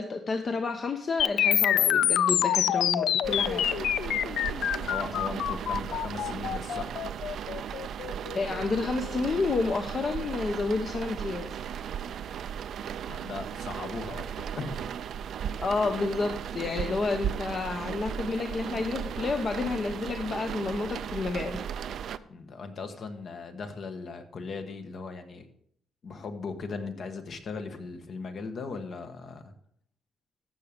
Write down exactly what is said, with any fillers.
تالتة رابعة خمسة الحياة صعبة قوي بجد، والدكاترة والمواد كل حاجة. هو هو انتوا خم- خمس سنين بس صح؟ إيه، عندنا خمس سنين ومؤخرا زودوا سنة امتياز. ده صعبوها اه بالظبط، يعني اللي هو انت هناخد منك اللي احنا عايزينه في الكلية وبعدين هننزلك بقى تنمطك في المجال. انت انت اصلا داخله الكليه دي اللي هو يعني بحب وكده ان انت عايزه تشتغلي في ال- في المجال ده، ولا